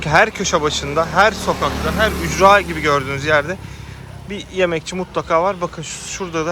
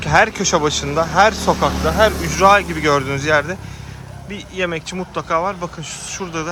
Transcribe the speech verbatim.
Her köşe başında, her sokakta, her ücra gibi gördüğünüz yerde bir yemekçi mutlaka var. Bakın şurada da